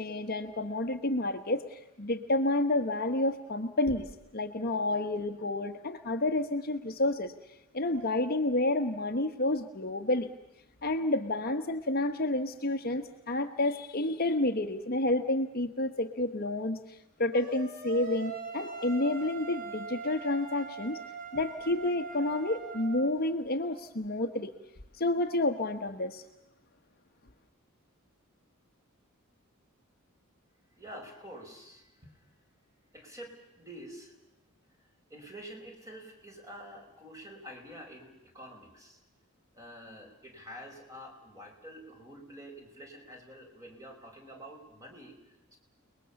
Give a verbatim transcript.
exchange and commodity markets determine the value of companies like you know oil, gold, and other essential resources, you know guiding where money flows globally. And banks and financial institutions act as intermediaries, you know, helping people secure loans, protecting saving, and enabling the digital transactions that keep the economy moving you know smoothly. So what's your point on this? Yeah, of course. Except this, inflation itself is a crucial idea in economics. Uh, it has a vital role play inflation as well when we are talking about money.